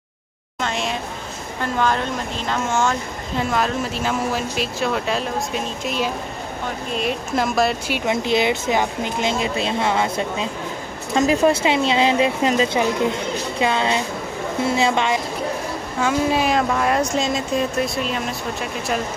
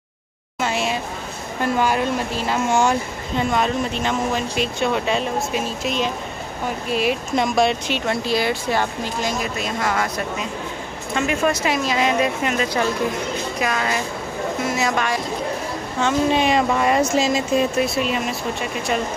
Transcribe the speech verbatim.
आए हैं Anwarul Medina mall, Anwarul Medina मूवन pick जो होटल है उसके नीचे ही है और gate number three twenty eight से आप निकलेंगे तो यहाँ आ सकते हैं। हम भी फर्स्ट टाइम ही आए हैं, देखते हैं अंदर चल के क्या है। हमने अब आया हमने अब आयाज़ लेने थे तो इसीलिए हमने सोचा कि चल